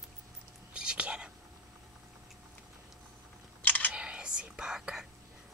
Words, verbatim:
Did you get him? Where is he, Parker?